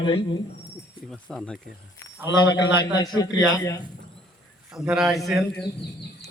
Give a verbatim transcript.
আল্লাহ পাকের লাখ লাখ শুকরিয়া, আপনারা আইছেন।